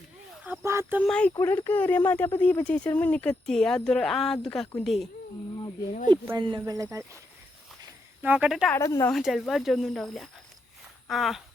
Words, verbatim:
അപ്പം അത്ത മൈക്കൂടെ കയറിയാൽ മതി. അപ്പം ദീപ ചേച്ചിയുടെ മുന്നിൽ എത്തിയേ അത് അത് കാക്കുൻ്റെ ഇപ്പം എല്ലാം വെള്ളക്കാൽ നോക്കട്ടെ. അടന്നോ ചിലപ്പോൾ അജൊന്നും ഉണ്ടാവില്ല. ആ